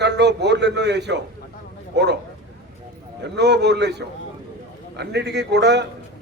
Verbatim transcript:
ఎన్నో బోర్లు ఎన్నో వేసాం, పూర్వం ఎన్నో బోర్లు వేసాం. అన్నిటికీ కూడా